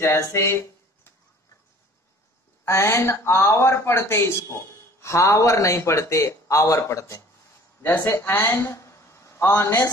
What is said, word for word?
जैसे an hour पढ़ते, इसको हावर नहीं पढ़ते, आवर पढ़ते हैं। जैसे एन ऑनेस्ट